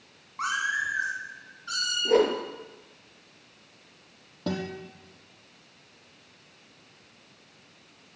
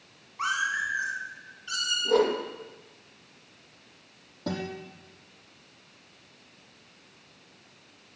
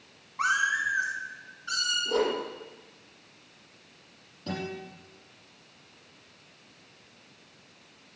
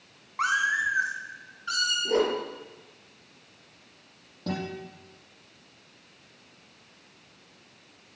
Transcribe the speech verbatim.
(no speech)